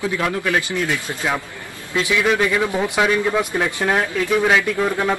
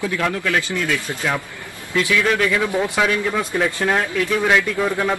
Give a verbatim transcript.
को दिखा दूं कलेक्शन, ये देख सकते हैं आप। पीछे की तरफ देखें तो बहुत सारे इनके पास कलेक्शन है, एक एक वैरायटी कवर करना